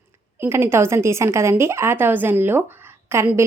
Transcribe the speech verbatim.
ఇంకా నేను థౌజండ్ తీసాను కదండి, ఆ థౌజండ్లో కరెంట్ బిల్